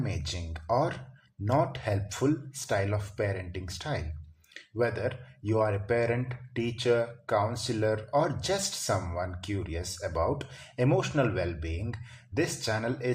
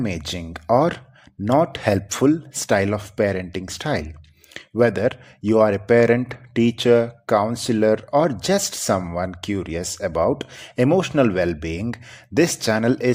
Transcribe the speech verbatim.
damaging or not helpful style of parenting style. Whether you are a parent, teacher, counselor, or just someone curious about emotional well-being, this channel is